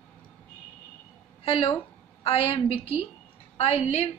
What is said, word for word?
Hello, I am Vicky. I live